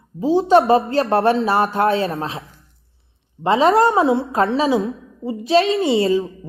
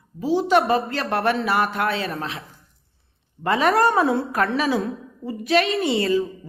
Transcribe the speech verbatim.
பூத பவ்ய பவன் நாதாய நமக. பலராமனும் கண்ணனும் உஜ்ஜயினியில்